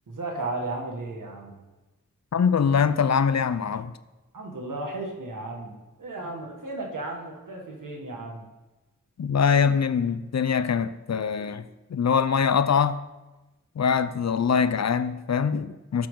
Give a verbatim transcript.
ازيك يا علي؟ عامل ايه يا عم؟ الحمد لله. انت اللي عامل ايه يا عم عبد؟ الحمد لله، وحشني يا عم. ايه يا عم، فينك يا عم؟ مختفي فين يا عم؟ والله يا ابني الدنيا كانت آه، اللي هو المية قطعة، وقاعد والله جعان فاهم.